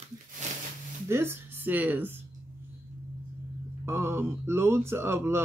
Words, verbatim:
This says, um, loads of love.